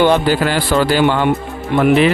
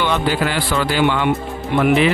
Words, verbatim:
तो आप देख रहे हैं सर्वदेव महा मंदिर